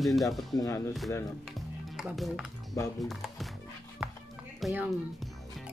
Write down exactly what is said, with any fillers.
Din dapat mga ano sila, no? Bubble. Bubble. Payang.